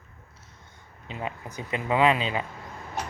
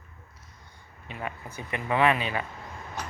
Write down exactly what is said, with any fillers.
นี่แหละก็สิเป็นประมาณนี้แหละ